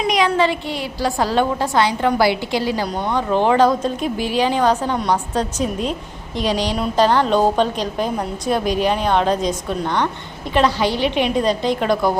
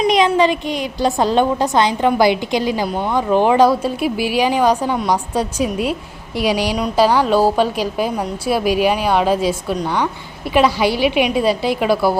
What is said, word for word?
అండి అందరికీ ఇట్లా చల్లగుట సాయంత్రం బయటికి వెళ్ళినాము. రోడ్ అవతలకి బిర్యానీ వాసన మస్తు వచ్చింది. ఇక నేనుంటానా లోపలికి వెళ్ళిపోయి మంచిగా బిర్యానీ ఆర్డర్ చేసుకున్నా. ఇక్కడ హైలైట్ ఏంటిదంటే ఇక్కడ ఒక